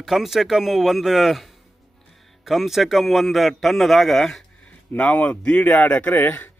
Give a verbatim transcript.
come ಸೆ come ಒಂದು come ಸೆ ಕಮ್ ಒಂದು ಟನ್ನದಾಗ ನಾವು ದೀಡ್ ಎರಡು ಎಕರೆ